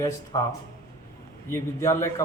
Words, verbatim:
Batch था। ये विद्यालय का